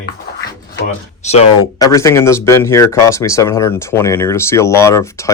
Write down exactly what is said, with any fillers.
But so everything in this bin here cost me seven hundred twenty, and you're going to see a lot of type